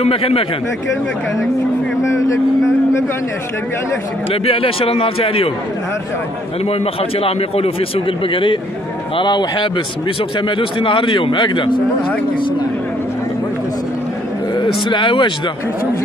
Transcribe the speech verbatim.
مكان مكان مكان مكان شوفي ما ما بعناش لا بيعلاش لا بيعلاش راه النهار تاع اليوم النهار تاع اليوم. المهم اخوتي راهم يقولوا في سوق البقري راهو حابس بسوق تمالوس لنهار اليوم هكذا. السلعه واجده.